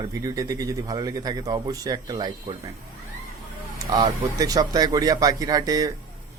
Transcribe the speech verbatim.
আর ভিডিওটি দেখে যদি ভালো লেগে থাকে তো অবশ্যই একটা লাইক করবেন। আর প্রত্যেক সপ্তাহে গড়িয়া পাখির হাটে